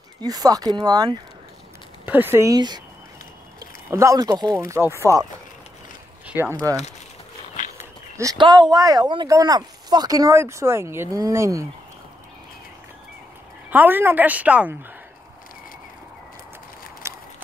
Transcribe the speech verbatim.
You fucking run. Pussies. Oh, that was the horns. Oh, fuck. Shit, I'm going. Just go away. I want to go on that fucking rope swing, you nin. How did you not get stung?